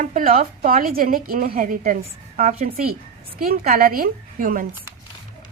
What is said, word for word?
Example of polygenic inheritance. Option C. Skin color in humans.